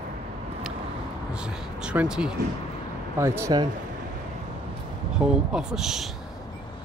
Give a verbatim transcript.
There's a twenty by ten home office.